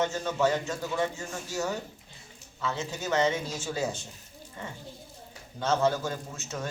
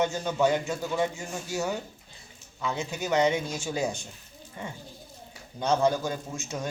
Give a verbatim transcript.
করার জন্য বাজারজাত করার জন্য কি হয়, আগে থেকে বাজারে নিয়ে চলে আসে, হ্যাঁ, না ভালো করে পুষ্ট হয়ে